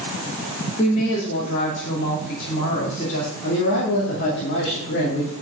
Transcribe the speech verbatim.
We may as well drive to Amalfi tomorrow, suggested. Well, you're right, well, if I to my chagrin, we've